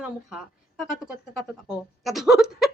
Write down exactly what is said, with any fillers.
ng mukha, kakatot-katot ako. Katot.